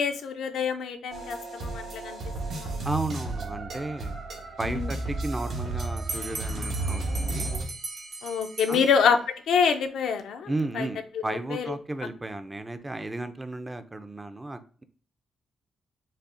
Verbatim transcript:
ఏ సూర్యోదయం ఏ టైంకి అస్తమయం అట్లా కనిపిస్తుందా? అవునవును. అంటే 5:30కి నార్మల్‌గా సూర్యోదయం అవుతుంది. ఓకే. ఆ! మీరు అప్పటికే ఎళ్ళిపోయారా? హ్మ్. హ్మ్. ఐదు ముప్పై లోపే ఎళ్ళి ఐదుకే ఆ! వెళ్ళిపోయాను. నేనైతే ఐదు గంటల నుండే అక్కడున్నాను. అక్